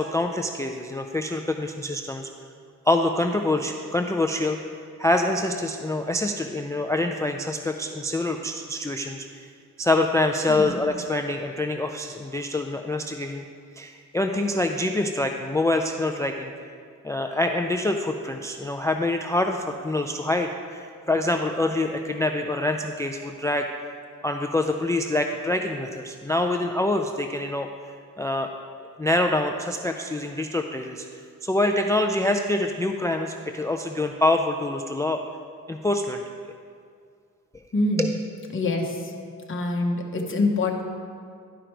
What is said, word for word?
countless cases. You know, facial recognition systems, although controversial, controversial has assisted, you know, assisted in you know, identifying suspects in several s- situations. Cybercrime cells are expanding and training officers in digital you know, investigation. Even things like G P S tracking, mobile signal tracking, uh, and, and digital footprints, you know, have made it harder for criminals to hide. For example, earlier a kidnapping or ransom case would drag on because the police lacked tracking methods. Now, within hours, they can, you know, uh, narrow down suspects using digital traces. So, while technology has created new crimes, it has also given powerful tools to law enforcement. Hmm. Yes, and it's important